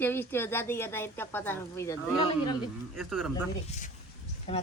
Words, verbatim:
त्यो बिस्टियो जाँदै गर्दा कपा जानु पुगिन्छ यस्तो गरौँ त